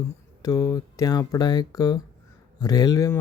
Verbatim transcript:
તો ત્યાં આપણા એક રેલવેમાં